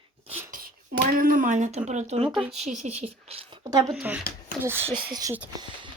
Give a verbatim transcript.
У мене нормальна температура, тридцять шість і шість. У тебе теж тридцять шість і шість.